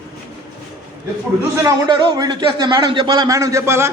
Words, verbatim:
ఎప్పుడు చూసినా ఉండరు, వీళ్ళు చేస్తే మేడం చెప్పాలా మేడం చెప్పాలా